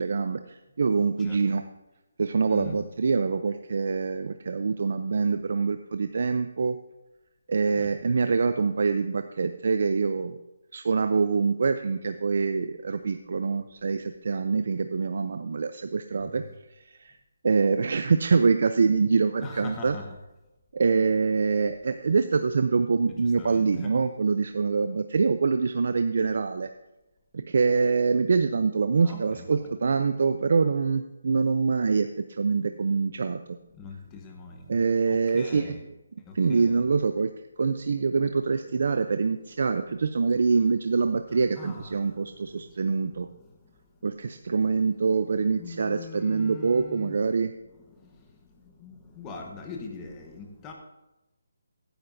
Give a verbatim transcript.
le gambe. Io avevo un cugino certo. che suonava mm. la batteria, aveva qualche, qualche avuto una band per un bel po' di tempo e, e mi ha regalato un paio di bacchette che io suonavo ovunque finché poi ero piccolo, no? sei sette anni, finché poi mia mamma non me le ha sequestrate eh, perché facevo i casini in giro per casa. E, ed è stato sempre un po' un mio pallino, no? Quello di suonare la batteria o quello di suonare in generale, perché mi piace tanto la musica, okay. l'ascolto tanto, però non, non ho mai effettivamente cominciato. Non ti sei mai... Eh, okay. Sì, quindi okay. non lo so, qualche consiglio che mi potresti dare per iniziare, piuttosto magari invece della batteria che ah. penso sia un costo sostenuto, qualche strumento per iniziare spendendo poco magari? Guarda, io ti direi intanto